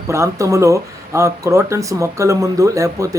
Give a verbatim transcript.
ప్రాంతంలో ఆ క్రోటన్స్ మొక్కల ముందు లేకపోతే